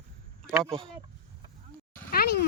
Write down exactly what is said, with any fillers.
பாப்போம்.